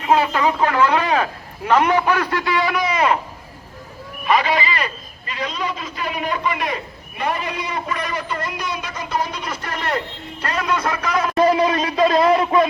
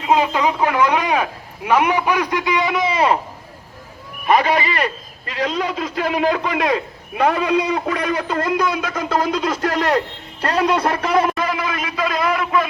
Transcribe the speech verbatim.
ತೆಗೆದುಕೊಂಡು ಹೋದ್ರೆ ನಮ್ಮ ಪರಿಸ್ಥಿತಿ ಏನು? ಹಾಗಾಗಿ ಇದೆಲ್ಲ ದೃಷ್ಟಿಯನ್ನು ನೋಡಿಕೊಂಡು ನಾವೆಲ್ಲರೂ ಕೂಡ ಇವತ್ತು ಒಂದು ಅಂತಕ್ಕಂಥ ಒಂದು ದೃಷ್ಟಿಯಲ್ಲಿ ಕೇಂದ್ರ ಸರ್ಕಾರ ಇಲ್ಲಿದ್ದಾರೆ ಯಾರು ಕೂಡ